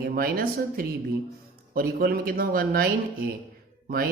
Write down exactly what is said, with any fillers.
minus three B और equal में कितना होगा नाइन ए